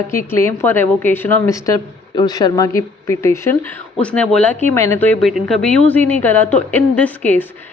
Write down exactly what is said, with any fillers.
की claim for revocation of mister Sharma की petition, उसने बोला कि मैंने तो ये बेटिन कभी यूज़ ही नहीं करा। तो इन दिस केस